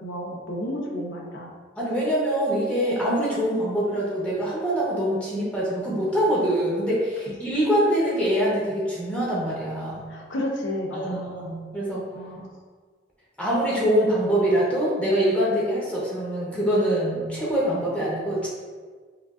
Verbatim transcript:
와 너무 좋은 말이다. 아니 왜냐면 이게 아무리 좋은 방법이라도 내가 한 번 하고 너무 진이 빠지면 그거 못하거든. 근데 일관되는 게 애한테 되게 중요하단 말이야. 그렇지. 맞아. 어 그래서 아무리 좋은 방법이라도 내가 일관되게 할 수 없으면은 그거는 최고의 방법이 아니고